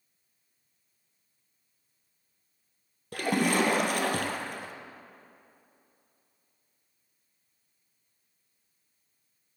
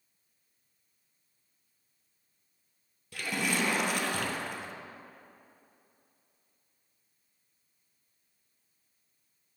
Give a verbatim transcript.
(no speech)